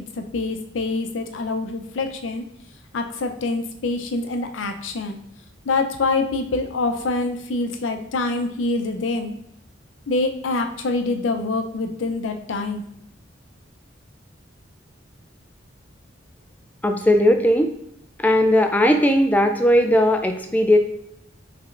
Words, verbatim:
It's a space that allows reflection, acceptance, patience, and action. That's why people often feels like time healed them. They actually did the work within that time. Absolutely. And uh, I think that's why the experience